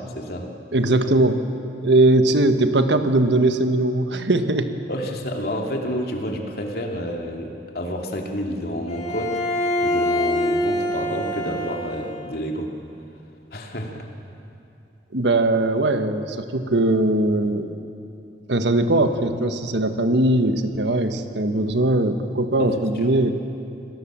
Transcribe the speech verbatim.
c'est ça. Exactement. Et tu sais, t'es pas capable de me donner cinq mille euros. Ouais, c'est ça. Bah, en fait, moi, tu vois, je préfère euh, avoir cinq mille dans mon compte, dans mon compte, pardon, que d'avoir euh, de l'ego. Ben ouais, surtout que enfin, ça dépend après, tu vois, si c'est la famille, et cetera, et que si c'est un besoin, pourquoi pas, Non, entre c'est sûr. guillemets.